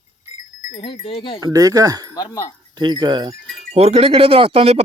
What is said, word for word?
ਇਹ ਡੇਕ ਹੈ ਜੀ, ਡੇਕ ਹੈ ਬਰਮਾ, ਠੀਕ ਹੈ। ਹੋਰ ਕਿਹੜੇ ਕਿਹੜੇ ਦਰਖਤਾਂ ਦੇ